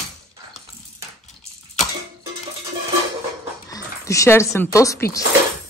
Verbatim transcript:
Düşersin tospik.